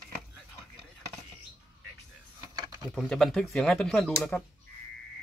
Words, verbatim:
เดี๋ยวผมจะบันทึกเสียงให้เพื่อนๆดูนะครับ